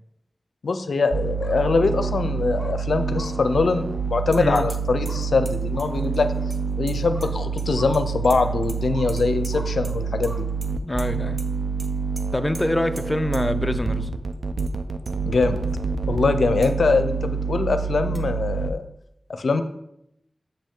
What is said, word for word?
بُص، هي أغلبية أصلًا أفلام كريستوفر نولان مُعتمدة على إمم. طريقة السرد دي، إن هو بيجيب لك بيشبّك خطوط الزمن في بعض والدنيا وزي Inception والحاجات دي. أيوه، أيوه. طب أنت إيه رأيك في فيلم Prisoners؟ جامد، والله جامد. يعني أنت أنت بتقول أفلام أفلام